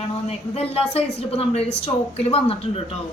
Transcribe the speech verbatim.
ആണോ ഇതെല്ലാ സൈസിലും ഇപ്പൊ നമ്മുടെ സ്റ്റോക്കിൽ വന്നിട്ടുണ്ട് കേട്ടോ.